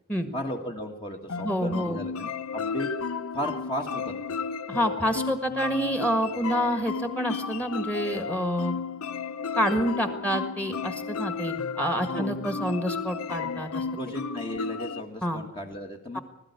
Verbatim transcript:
हं. फार लवकर डाउनफॉल येतो हो, सॉफ्टवेअरमध्ये झालं, हो. की अपडेट फार फास्ट होतात ते. हां, फास्ट होतात आणि अ, पुन्हा ह्याचं पण असतं ना, म्हणजे अ, काढून टाकतात ते असतं ना, ते अ, हो, हो. अचानकच ऑन द स्पॉट काढतात असं प्रोजेक्ट काहीतरी. नाहीये, लगेच ऑन द हां. स्पॉट काढलं जातं. तर हां. मग